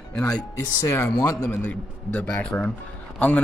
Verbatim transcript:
and I say I want them in the, the background, I'm gonna